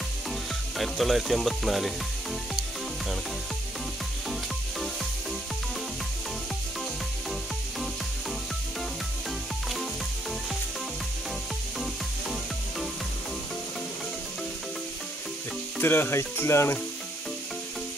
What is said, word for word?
ആയിരത്തി തൊള്ളായിരത്തി എൺപത്തിനാല് ആണ്. എത്ര ഹൈറ്റിലാണ്